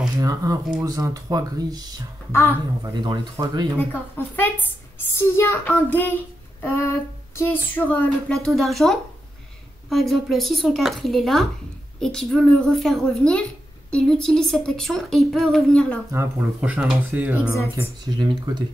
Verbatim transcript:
J'ai un un rose, un trois gris. Ah. Allez, on va aller dans les trois gris. Hein. D'accord. En fait, s'il y a un dé euh, qui est sur euh, le plateau d'argent, par exemple si son quatre il est là et qu'il veut le refaire revenir, il utilise cette action et il peut revenir là. Ah, pour le prochain lancer, euh, okay, si je l'ai mis de côté.